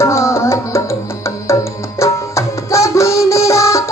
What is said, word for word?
(no speech)